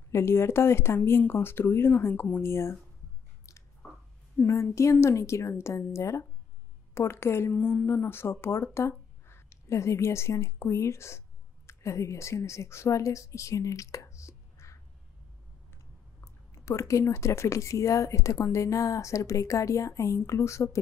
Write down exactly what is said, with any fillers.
La libertad es también construirnos en comunidad. No entiendo ni quiero entender por qué el mundo no soporta las desviaciones queers, las desviaciones sexuales y genéricas. ¿Por qué nuestra felicidad está condenada a ser precaria e incluso peligrosa?